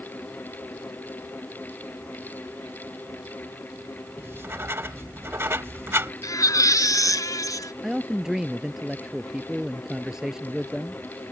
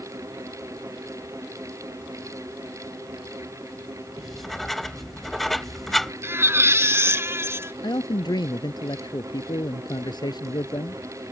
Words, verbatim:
I often dream of intellectual people and conversations with them.